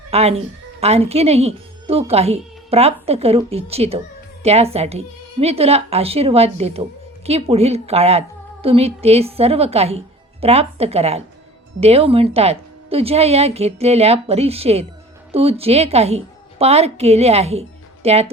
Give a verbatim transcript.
आणि आणखीनही तू काही प्राप्त करू इच्छितो त्यासाठी मी तुला आशीर्वाद देतो की पुढील काळात तुम्ही ते सर्व काही प्राप्त कराल. देव म्हणतात, तुझ्या या घेतलेल्या परीक्षेत तू जे काही पार केले आहे त्यात